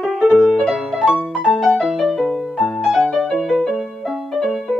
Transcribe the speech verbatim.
(no speech)